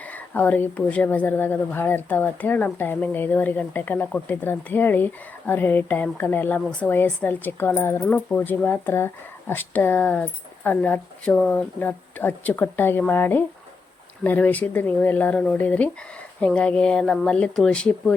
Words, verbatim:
ಅವ್ರಿಗೆ ಪೂಜೆ ಬಜಾರ್ದಾಗ ಅದು ಭಾಳ ಇರ್ತಾವೆ ಅಂಥೇಳಿ ನಮ್ಮ ಟೈಮಿಂಗ್ ಐದೂವರೆ ಗಂಟೆಕನ ಕೊಟ್ಟಿದ್ರು ಅಂಥೇಳಿ ಅವ್ರು ಹೇಳಿ ಟೈಮ್ಕನ ಎಲ್ಲ ಮುಗಿಸೋ ವಯಸ್ಸಿನಲ್ಲಿ ಚಿಕ್ಕವನಾದ್ರೂ ಪೂಜೆ ಮಾತ್ರ ಅಷ್ಟು ನಚ್ಚು ನಟ್ ಅಚ್ಚುಕಟ್ಟಾಗಿ ಮಾಡಿ ನೆರವೇರಿಸಿದ್ದು ನೀವು ಎಲ್ಲರೂ ನೋಡಿದ್ರಿ. ಹೀಗಾಗಿ ನಮ್ಮಲ್ಲಿ ತುಳಸಿ ಪೂಜೆ